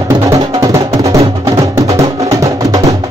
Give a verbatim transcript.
(no speech)